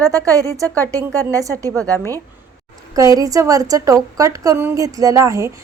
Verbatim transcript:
आता कैरीचं कटिंग करण्यासाठी बघा मी कैरीचं वरचं टोक कट करून घेतलेलं आहे।